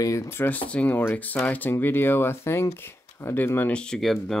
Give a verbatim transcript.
Interesting or exciting video, I think. I did manage to get done